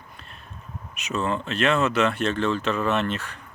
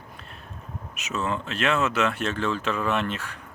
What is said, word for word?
що ягода, як для ультраранніх